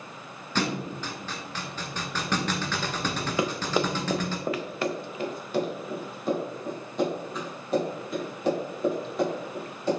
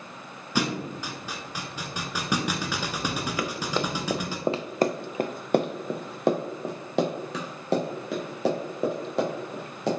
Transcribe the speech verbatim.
(no speech)